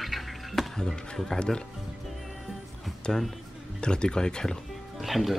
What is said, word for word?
هذا فلوق عدل. ثلاث دقائق حلو الحمد لله.